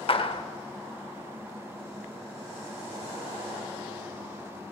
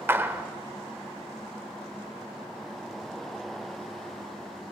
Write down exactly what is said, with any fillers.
(no speech)